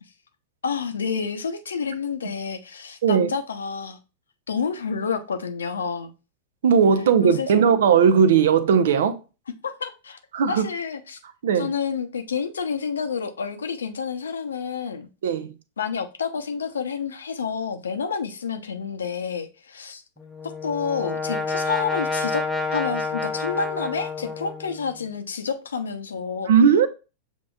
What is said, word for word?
아 네. 소개팅을 했는데 네. 남자가 너무 별로였거든요. 뭐 어떤 게 그래서 매너가 얼굴이 어떤 게요? 사실 네. 저는 그 개인적인 생각으로 얼굴이 괜찮은 사람은 네. 많이 없다고 생각을 행 해서 매너만 있으면 되는데 자꾸 제 프사를 지적하면서 그러니까 첫 만남에 제 프로필 사진을 지적하면서 음?